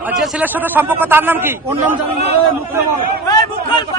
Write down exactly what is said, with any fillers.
যে ছেলের সাথে সম্পর্ক তার নাম কি? ওর নাম জানি না।